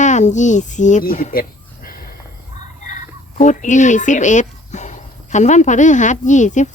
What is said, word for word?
อังคารยี่สิบยี่สิบเอ็ดพุธยี่สิบเอ็ดขันวันพฤหัสยี่สิบ